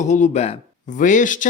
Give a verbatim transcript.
голубе. Вище